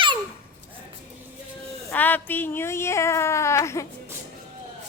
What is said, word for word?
Happy New Year!